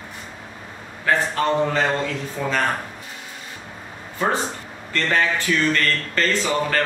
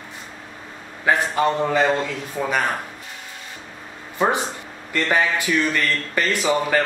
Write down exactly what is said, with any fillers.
Let's auto level eighty-four now. First, get back to the base of level